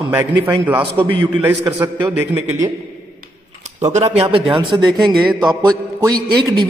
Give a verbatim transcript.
Magnifying glass को भी utilise कर सकते हो देखने के लिए। तो अगर आप यहाँ पे ध्यान से देखेंगे तो आपको कोई एक